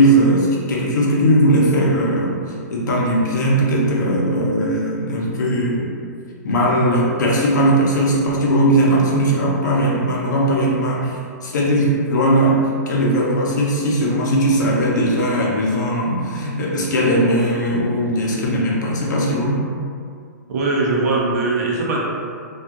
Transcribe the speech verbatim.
euh, c'est quelque chose que je voulais faire euh, étant de bien, peut-être euh, euh, un peu mal perçu par les personnes, c'est parce que oh, bien, ma personne ne sera pas réellement, n'aura pas réellement cette gloire-là qu'elle devait avoir. Si, si seulement si tu savais déjà à la maison euh, ce qu'elle aimait ou bien ce qu'elle n'aimait pas, c'est parce que oh, Ouais, je vois un peu. Et ça,